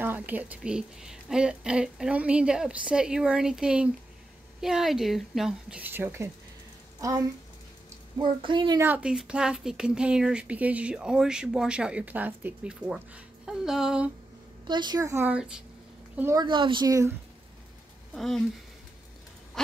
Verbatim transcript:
not get to be. I, I, I don't mean to upset you or anything. Yeah, I do. No, I'm just joking. Um, we're cleaning out these plastic containers because you always should wash out your plastic before. Hello. Bless your hearts. The Lord loves you. Um...